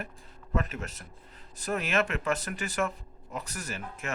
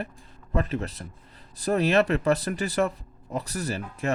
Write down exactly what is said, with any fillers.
Forty percent. सो यहाँ पे percentage of oxygen क्या